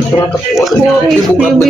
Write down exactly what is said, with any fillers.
Yung